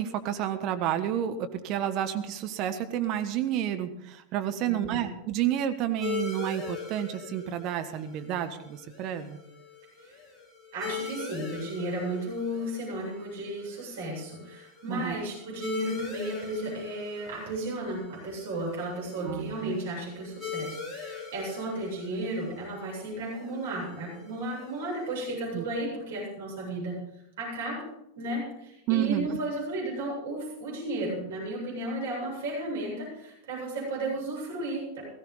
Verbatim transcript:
foca só no trabalho, é porque elas acham que sucesso é ter mais dinheiro. Pra você não é? Hum. O dinheiro também não é importante, assim, pra dar essa liberdade que você preza? Acho que sim, o dinheiro é muito sinônimo de sucesso, Uhum. mas o dinheiro também aprisio eh, aprisiona a pessoa, aquela pessoa que realmente acha que o sucesso é só ter dinheiro, ela vai sempre acumular, vai acumular, acumular, depois fica tudo aí, porque a nossa vida acaba, né, e não Uhum. foi usufruído. Então o f o dinheiro, na minha opinião, ele é uma ferramenta para você poder usufruir, pra